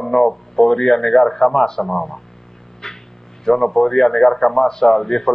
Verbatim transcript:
no podría negar jamás a Mahoma. Yo no podría negar jamás al viejo